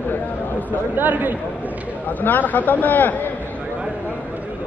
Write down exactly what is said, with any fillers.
डर गई। अदनान खत्म है।